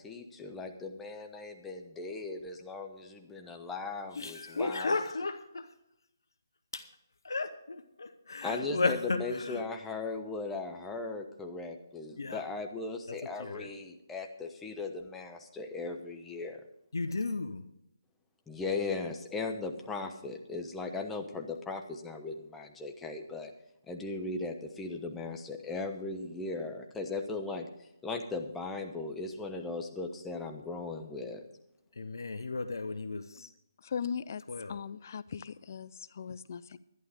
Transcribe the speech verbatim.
teacher, like the man ain't been dead as long as you've been alive was wild. I just well, had to make sure I heard what I heard correctly. Yeah, but I will say I read At the Feet of the Master every year. You do? Yes, and The Prophet. Is like, I know The Prophet's not written by J K, but I do read At the Feet of the Master every year because I feel like, like the Bible is one of those books that I'm growing with. Amen. He wrote that when he was For me, it's twelve. um, Happy He Is Who Is Nothing.